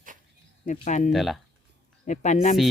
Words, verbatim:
ไม่ปันแต่ละไม่ปันน้ำ